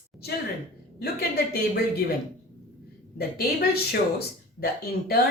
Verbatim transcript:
Children, look at the table given. The table shows the internal